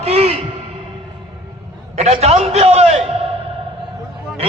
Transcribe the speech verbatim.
কি এটা জানতে হবে।